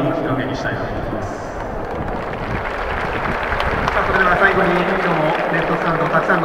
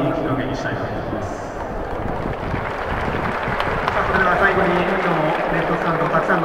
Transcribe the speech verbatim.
表現にしたいと思います。さあ、それでは最後に今日もネットスタンドたくさんの